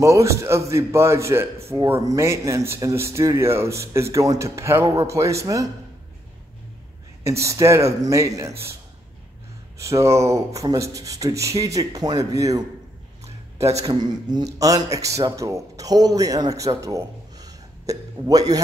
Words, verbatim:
Most of the budget for maintenance in the studios is going to pedal replacement instead of maintenance. So from a strategic point of view, that's unacceptable, totally unacceptable. What you have